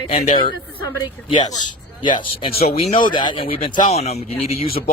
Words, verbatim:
and they're this to somebody yes, yes, and so we know that, and we've been telling them you need to use a